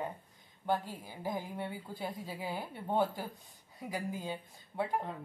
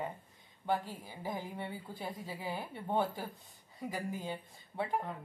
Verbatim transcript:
है। बाकी दिल्ली में भी कुछ ऐसी जगह हैं जो बहुत गंदी है, बट